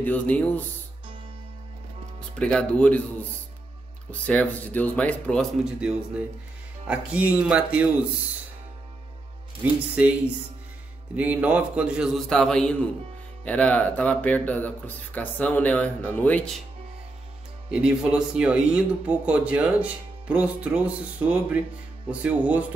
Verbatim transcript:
Deus, nem os, os pregadores, os, os servos de Deus mais próximos de Deus, né? Aqui em Mateus vinte e seis, trinta e nove, quando Jesus estava indo, era, estava perto da, da crucificação, né, na noite, ele falou assim, ó, indo um pouco adiante, prostrou-se sobre o seu rosto